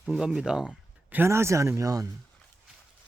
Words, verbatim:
겁니다. 변하지 않으면